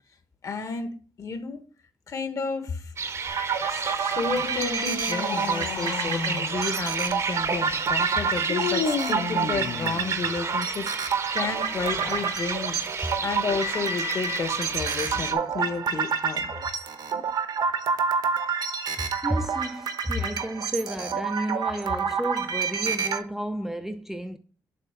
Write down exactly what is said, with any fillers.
And you know, kind of soul can be drained, as I said, and being alone can be uncomfortable, but stick in the wrong relationship can quietly drain, and also regret doesn't always have a clear way out. Yes, yes, yeah, I can say that. And you know, I also worry about how marriage change